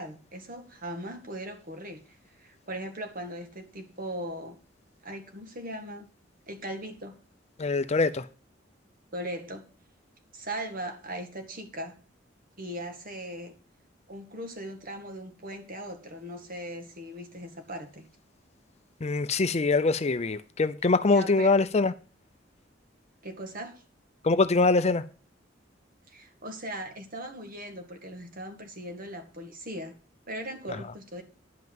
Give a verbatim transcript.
Eso jamás pudiera ocurrir. Por ejemplo, cuando este tipo, ay, ¿cómo se llama? El calvito, El Toreto. Toretto, salva a esta chica y hace un cruce de un tramo de un puente a otro. No sé si viste esa parte. Mm, sí, sí, algo así vi. ¿Qué, qué más, cómo Ya, continuaba la escena? ¿qué cosa? ¿Cómo continuaba la escena? O sea, estaban huyendo porque los estaban persiguiendo la policía, pero eran Ajá. corruptos todos.